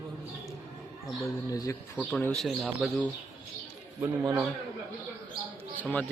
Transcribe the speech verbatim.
આ બાજુ નજીક ફોટો ને એવું છે ને આ બાજુ બનુ માનો સમાધિ